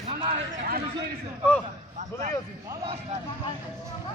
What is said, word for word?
ও ভুলে গেছি।